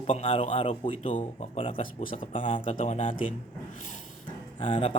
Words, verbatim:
Pang araw-araw po ito, pampalakas po sa kapangalan katawan natin. Uh,